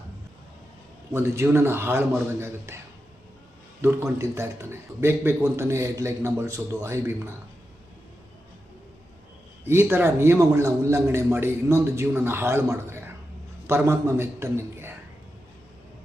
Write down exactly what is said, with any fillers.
ಒಂದು ಜೀವನನ ಹಾಳು ಮಾಡ್ದಂಗೆ ಆಗುತ್ತೆ. ದುಡ್ಕೊಂಡು ತಿಂತಾ ಇರ್ತಾನೆ, ಬೇಕು ಬೇಕು ಅಂತಲೇ ಹೆಡ್ಲೈಟ್ನ ಬಳಸೋದು, ಹೈ ಬೀಮ್ನ. ಈ ಥರ ನಿಯಮಗಳನ್ನ ಉಲ್ಲಂಘನೆ ಮಾಡಿ ಇನ್ನೊಂದು ಜೀವನನ ಹಾಳು ಮಾಡಿದ್ರೆ ಪರಮಾತ್ಮ ಮೆಚ್ತಾನೆ ನಿನಗೆ.